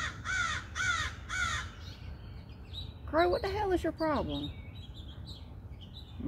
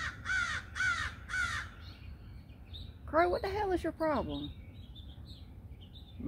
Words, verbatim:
Crow, what the hell is your problem?